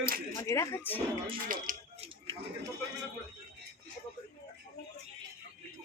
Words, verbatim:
দেখাচ্ছি।